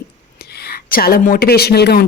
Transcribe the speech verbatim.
చాలా మోటివేషనల్గా